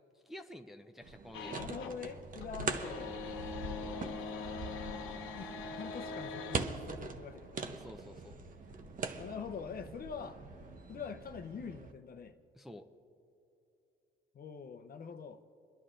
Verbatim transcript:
聞きやすいんだよね、めちゃくちゃこのゲーム。なるほどね。じゃあ、半年間そうそうそう。なるほどね。それは、それはかなり有利な点だね。そう。おお、なるほど。